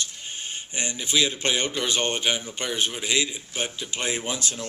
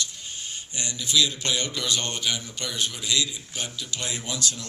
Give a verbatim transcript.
And if we had to play outdoors all the time, the players would hate it. But to play once in a